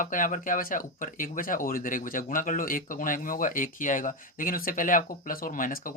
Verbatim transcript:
आपका यहाँ पर क्या बचा, ऊपर एक बचा और इधर एक बचा, गुणा कर लो, एक का गुणा एक में होगा, एक ही आएगा। लेकिन उससे पहले आपको प्लस और माइनस का